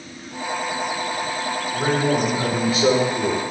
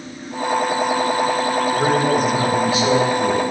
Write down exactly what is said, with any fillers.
Very well done. So